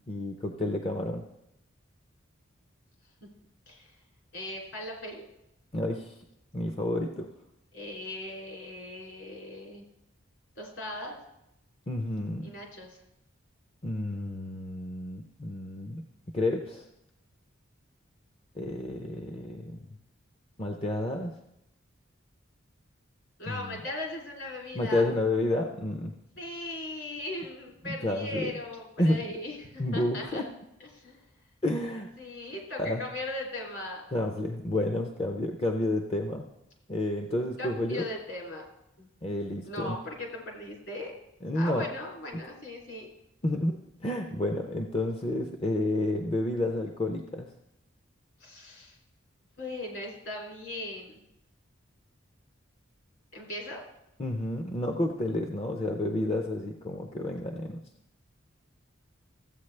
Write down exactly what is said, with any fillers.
y cóctel de camarón. Eh, falafel. Ay, mi favorito. Eh, tostadas y Ujú. nachos. Mm, mm, crepes, eh, malteadas. No, Mm, malteadas es una malteadas es una bebida. bebida. Mm, Sí, ya, sí. perdieron por ahí. Bu. Sí, toca Ah, cambiar de tema. ah, sí. Bueno, cambio, cambio de tema. Eh, entonces escojo Cambio yo. de tema. Eh, No, listo. ¿por qué te perdiste? Ah, bueno, No. bueno, sí, sí. Bueno, entonces, eh, bebidas alcohólicas. Bueno, está bien. ¿Empiezo? Ujú. No cócteles, ¿no? O sea, bebidas así como que vengan en...